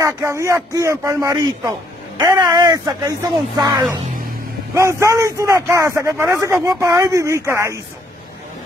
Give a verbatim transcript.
La que había aquí en Palmarito era esa que hizo Gonzalo. Gonzalo hizo una casa que parece que fue para él vivir que la hizo.